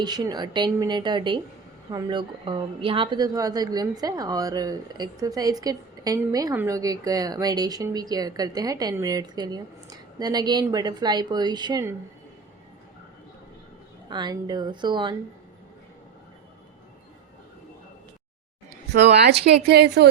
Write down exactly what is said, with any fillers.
Ten minute a day हम लोग यहाँ पे तो थोड़ा सा ग्लिम्स है, और एक्सरसाइज के एंड में हम लोग एक मेडिटेशन भी करते हैं टेन मिनट्स के लिए। Then again butterfly position and so on. सो आज के एक्सरसाइज